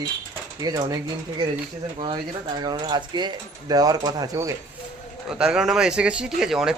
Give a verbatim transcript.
ঠিক আছে, অনেক দিন থেকে রেজিস্ট্রেশন করা হয়েছিল, তার কারণে আজকে দেওয়ার কথা আছে। ওকে, তো তার কারণে আমরা এসে গেছি। ঠিক আছে, অনেক